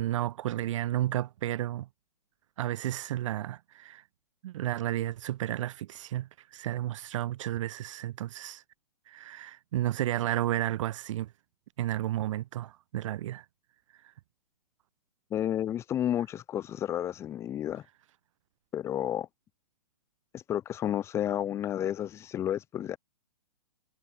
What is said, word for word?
no ocurriría nunca, pero a veces la, la realidad supera la ficción. Se ha demostrado muchas veces, entonces no sería raro ver algo así en algún momento de la vida. He visto muchas cosas raras en mi vida, pero espero que eso no sea una de esas, y si lo es, pues ya.